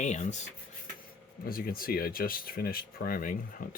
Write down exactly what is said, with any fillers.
hands. As you can see, I just finished priming not